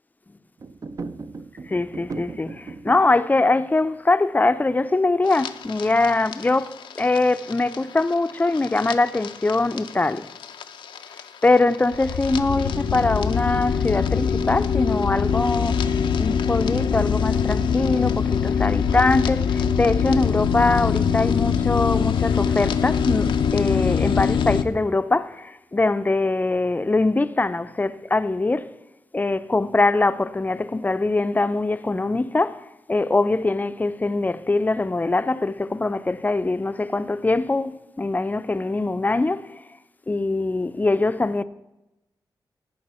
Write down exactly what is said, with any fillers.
Sí, sí, sí, sí. No, hay que, hay que buscar y saber, pero yo sí me iría. Me iría yo eh, me gusta mucho y me llama la atención Italia. Pero entonces sí no irme para una ciudad principal, sino algo, un pueblito, algo más tranquilo, poquitos habitantes. De hecho en Europa ahorita hay mucho, muchas ofertas mm, eh, en varios países de Europa de donde lo invitan a usted a vivir, eh, comprar la oportunidad de comprar vivienda muy económica. Eh, obvio tiene que usted invertirla, remodelarla, pero usted comprometerse a vivir no sé cuánto tiempo, me imagino que mínimo un año, y, y ellos también